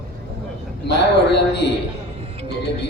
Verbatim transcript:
माझ्या वडिलांनी गेले वीस